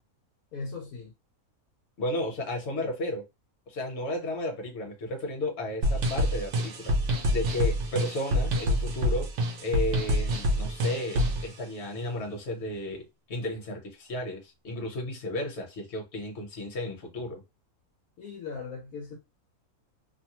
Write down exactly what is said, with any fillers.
Eso sí. Bueno, o sea, a eso me refiero. O sea, no a la trama de la película, me estoy refiriendo a esa parte de la película. De que personas en un futuro, eh, no sé, estarían enamorándose de inteligencias artificiales, incluso viceversa, si es que obtienen conciencia en un futuro. Y la verdad es que ese